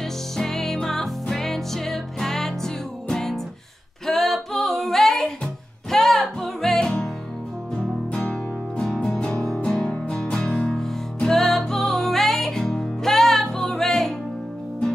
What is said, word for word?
a shame our friendship had to end. Purple rain, purple rain, purple rain, purple rain.